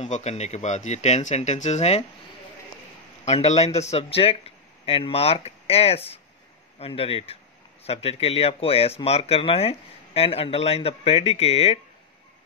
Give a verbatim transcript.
Homework करने के बाद ये टेन सेंटेंसेस हैं। Underline the subject and mark S under it. Subject के लिए आपको एस मार्क करना है एंड अंडरलाइन द प्रेडिकेट